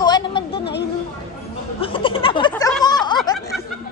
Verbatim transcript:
Kuha naman doon, ayun. Tinapos sa mo!